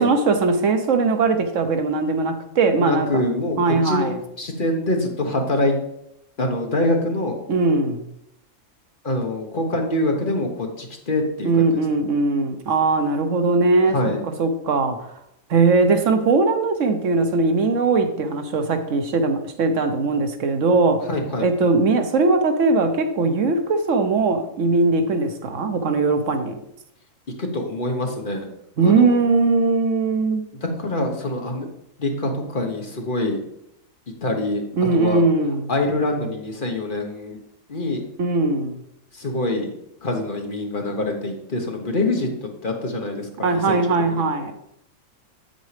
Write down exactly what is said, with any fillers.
その人はその戦争で逃れてきたわけでも何でもなくて、まあなんか、もうこっちの視点でずっと働いあの大学の、うん、あの交換留学でもこっち来てっていう感じです。うんうんうん、ああなるほどね、はい、そっかそっか。へえ。でそのポーランド人っていうのはその移民が多いっていう話をさっきしてた、してたと思うんですけれど、はいはい、えっと、みそれは例えば結構裕福層も移民で行くんですか、他のヨーロッパに。行くと思いますね。うーあのんだからそのアメリカとかにすごいいたり、うんあとうはんアイルランドににせんよねんにうんすごい数の移民が流れていって、そのブレグジットってあったじゃないですか、はいはいはいにせんじゅうねんに。はい